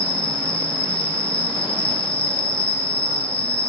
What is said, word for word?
(no speech)